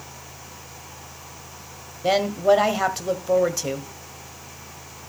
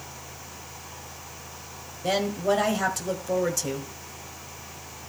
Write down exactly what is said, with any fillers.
than what I have to look forward to.